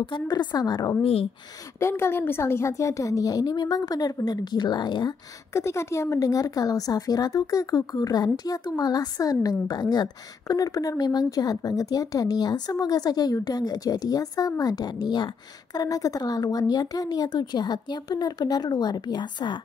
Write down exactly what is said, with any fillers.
bukan bersama Romi. Dan kalian bisa lihat ya, Dania ini memang benar-benar gila ya. Ketika dia mendengar kalau Safira tuh keguguran, dia tuh malah seneng banget. Benar-benar memang jahat banget ya Dania. Semoga saja Yuda nggak jadi ya sama Dania, karena keterlaluannya Dania tuh jahatnya benar-benar luar biasa.